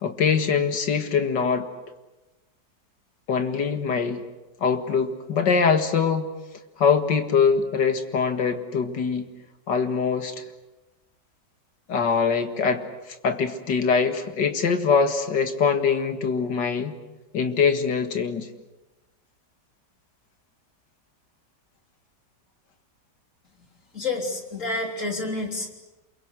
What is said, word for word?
A patient shifted not only my outlook, but I also how people responded to be almost uh, like at, at if the life itself was responding to my intentional change. Yes, that resonates